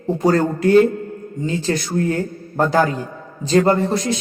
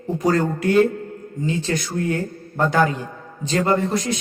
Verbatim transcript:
উপরে উঠিয়ে, নিচে শুইয়ে বা দাঁড়িয়ে, যেভাবে খুশি